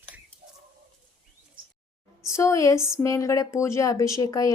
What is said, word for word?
so S ಮೇಲ್ಗಡೆ ಪೂಜೆ ಅಭಿಷೇಕ